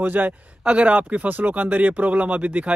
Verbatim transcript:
हो जाए। अगर आपकी फसलों के अंदर ये प्रॉब्लम अभी दिखाई